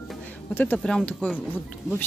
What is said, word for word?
Вот это прям такой вот вообще